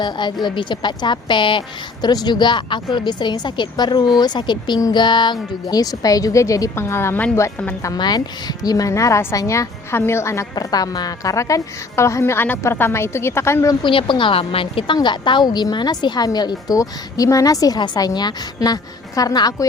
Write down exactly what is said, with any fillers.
lebih cepat capek. Terus juga aku lebih sering sakit perut, sakit pinggang juga. Ini supaya juga jadi pengalaman buat teman-teman gimana rasanya hamil anak pertama. Karena kan kalau hamil anak pertama itu kita kan belum punya pengalaman, kita nggak tahu gimana sih hamil itu, gimana sih rasanya. Nah, karena aku